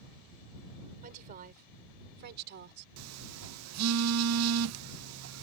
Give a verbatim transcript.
twenty-five. French tart.